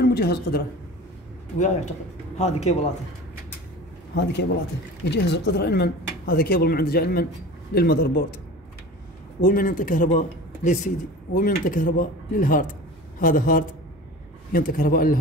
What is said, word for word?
مجهز قدرة وياي اعتقد هذه كيبلاته هذه كيبلاته يجهز القدرة انمن هذا كيبل من عند جاي انمن للمذر بورد والمن ينطي كهرباء للسي دي والمن ينطي كهرباء للهارد هذا هارد ينطي كهرباء للهارد